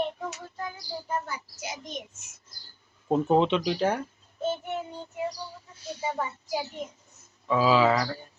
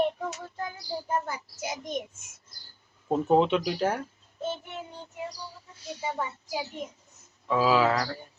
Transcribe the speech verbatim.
কবুতর দুটো বাচ্চা দিয়েছে। কোন কবুতর দুইটা? এই যে নিচের কবুতর দুটো বাচ্চা দিয়েছে। ও আর